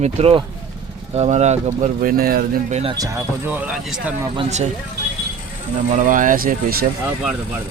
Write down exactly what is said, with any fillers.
મિત્રો અમારા ગબ્બરભાઈને અર્જુનભાઈના ચાહકો જો રાજસ્થાનમાં પણ છે અને મળવા આવ્યા છે સ્પેશિયલ. હા પાડતો પાડતો